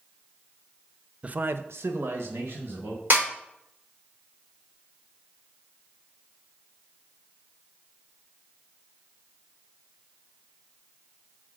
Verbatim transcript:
The five civilized nations of Oak.